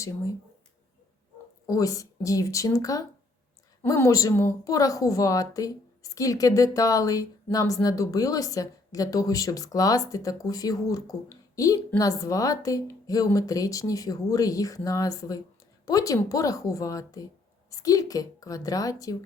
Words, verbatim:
іншими. Ось дівчинка. Ми можемо порахувати, скільки деталей нам знадобилося для того, щоб скласти таку фігурку. І назвати геометричні фігури, їх назви. Потім порахувати, скільки квадратів,